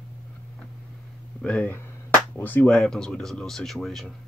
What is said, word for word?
But hey, we'll see what happens with this little situation.